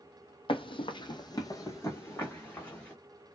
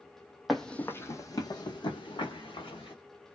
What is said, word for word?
(no speech)